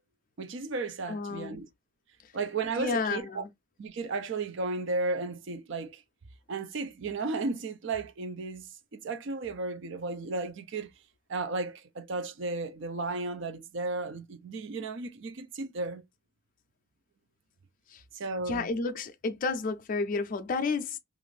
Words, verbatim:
which is very sad to be Um, honest. Like when I was a yeah. kid, you could actually go in there and sit like and sit, you know, and sit like in this. It's actually a very beautiful. Like you could uh, like uh, touch the the lion that is there. The, you know, you you could sit there. Yeah, So it looks it does look very beautiful. That is